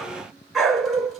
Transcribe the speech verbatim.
(no speech)